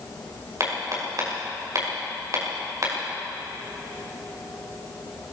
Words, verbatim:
(no speech)